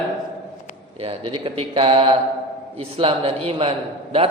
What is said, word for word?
Ya, jadi ketika Islam dan iman datang